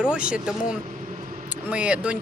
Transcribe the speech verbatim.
гроші, тому ми доньки